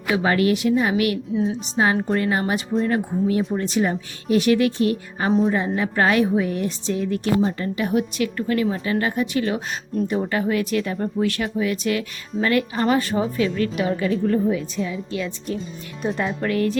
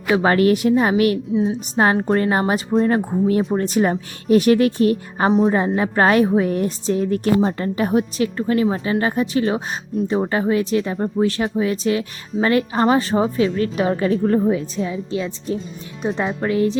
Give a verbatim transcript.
তো বাড়ি এসে না আমি স্নান করে নামাজ পড়ে না ঘুমিয়ে পড়েছিলাম। এসে দেখি আম্মুর রান্না প্রায় হয়ে এসছে। এদিকে মাটনটা হচ্ছে, একটুখানি মাটন রাখা ছিল তো ওটা হয়েছে, তারপর পুঁই শাক হয়েছে, মানে আমার সব ফেভারিট তরকারিগুলো হয়েছে আর কি আজকে। তো তারপরে এই যে